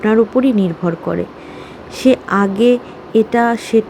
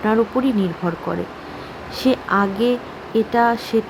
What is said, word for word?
আপনার উপরই নির্ভর করে। সে আগে এটা সে